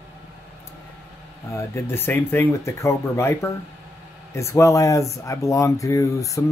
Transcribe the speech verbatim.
Uh, did the same thing with the Cobra Viper, as well as I belong to some